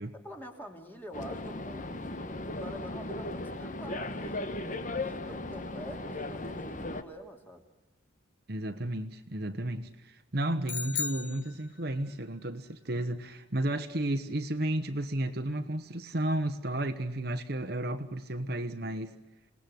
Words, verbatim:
É pela minha família, eu acho. Eu tô levando uma vida muito. É, aqui vai reparei. Não tem problema, sabe? Exatamente, exatamente. Não, tem muito, muito essa influência, com toda certeza. Mas eu acho que isso, isso vem, tipo assim, é toda uma construção histórica. Enfim, eu acho que a Europa, por ser um país mais